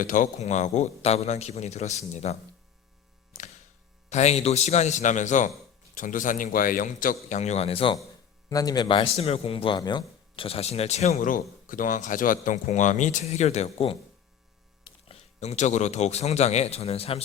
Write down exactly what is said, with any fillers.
더 공허하고 따분한 기분이 들었습니다. 다행히도 시간이 지나면서 전도사님과의 영적 양육 안에서 하나님의 말씀을 공부하며 저 자신을 체험으로 그동안 가져왔던 공허함이 해결되었고 영적으로 더욱 성장해 저는 삶